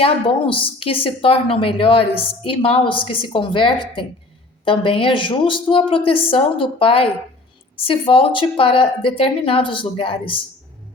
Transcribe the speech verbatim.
há bons que se tornam melhores e maus que se convertem, também é justo a proteção do Pai se volte para determinados lugares.